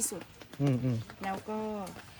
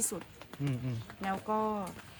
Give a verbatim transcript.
สุดแล้วก็